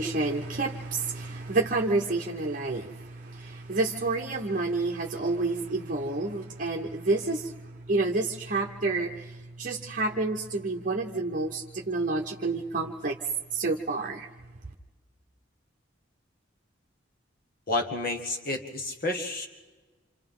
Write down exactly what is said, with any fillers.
keeps the conversation alive. The story of money has always evolved, and this is, you know, this chapter just happens to be one of the most technologically complex so far. What makes it special?